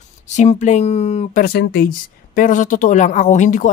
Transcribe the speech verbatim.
simpleng percentage, pero sa totoo lang ako hindi ko